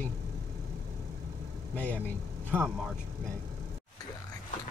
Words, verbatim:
May, I mean, not March, May.